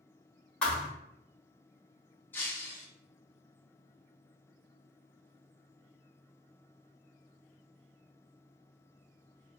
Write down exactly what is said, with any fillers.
(no speech)